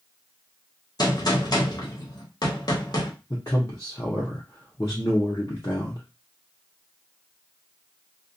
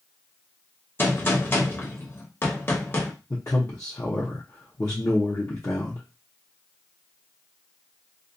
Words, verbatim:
The compass, however, was nowhere to be found.